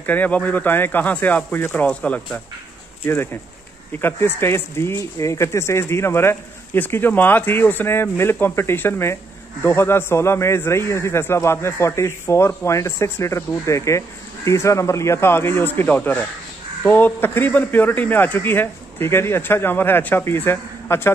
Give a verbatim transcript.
करें। अब मुझे बताएं कहाँ से आपको ये क्रॉस का लगता है। ये देखें इकतीस तेईस डी इकतीस तेईस डी नंबर है। इसकी जो माँ थी उसने मिल्क कंपटीशन में दो हज़ार सोलह में ज़रई यूनिवर्सिटी फैसलाबाद में चौवालीस पॉइंट छह लीटर दूध दे के तीसरा नंबर लिया था। आगे ये उसकी डॉटर है, तो तकरीबन प्योरिटी में आ चुकी है। ठीक है जी, अच्छा जानवर है, अच्छा पीस है, अच्छा